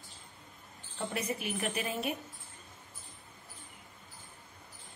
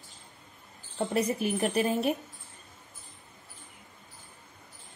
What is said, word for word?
कपड़े से क्लीन करते रहेंगे।